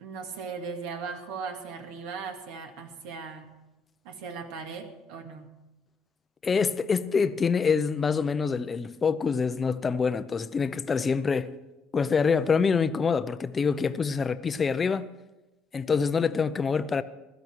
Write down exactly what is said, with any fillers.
no sé, desde abajo hacia arriba, hacia, hacia, hacia la pared, ¿o no? Este, este tiene, es más o menos el, el focus es no tan bueno, entonces tiene que estar siempre cuesta ahí arriba, pero a mí no me incomoda porque te digo que ya puse ese repiso ahí arriba, entonces no le tengo que mover para